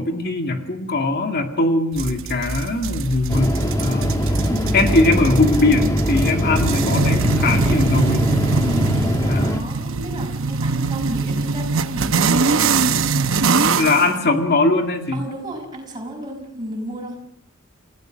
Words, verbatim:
Vinh Hy nhạc cũng có là tôm rồi cá rồi vân. Em thì em ở vùng biển thì em ăn thì món này cũng khá nhiều rồi. Là ăn sống nó luôn hay gì? Ờ đúng rồi, ăn sống nó luôn, mình mua đâu.